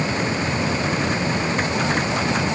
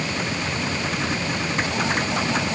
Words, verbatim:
(no speech)